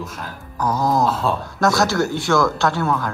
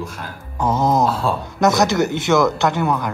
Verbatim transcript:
有汗。哦，那他这个需要扎针吗？还是？